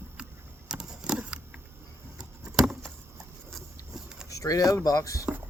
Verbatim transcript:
Straight out of the box.